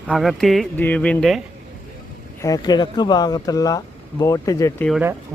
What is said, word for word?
അഗത്തി ദ്വീപിൻ്റെ കിഴക്ക് ഭാഗത്തുള്ള ബോട്ട് ജെട്ടിയുടെ